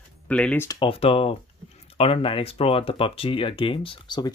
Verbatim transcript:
playlist of the Honor nine X Pro or the P U B G uh, games. So which